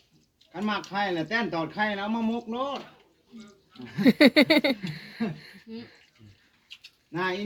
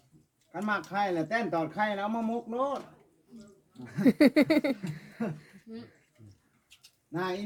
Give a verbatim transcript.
ขันมากไข่น่ะแต้นตอดไข่แล้วมามกโลดนาย